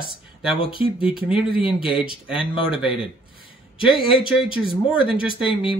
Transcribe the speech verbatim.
that will keep the community engaged and motivated. J H H is more than just a meme